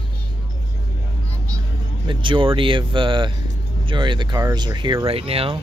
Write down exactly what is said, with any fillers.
Majority of uh, majority of the cars are here right now.